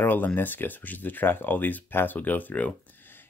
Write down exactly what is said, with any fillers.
lateral lemniscus, which is the track all these paths will go through.